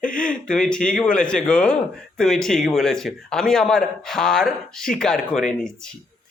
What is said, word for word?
তুমি ঠিক বলেছো গো, তুমি ঠিক বলেছো। আমি আমার হার স্বীকার করে নিচ্ছি।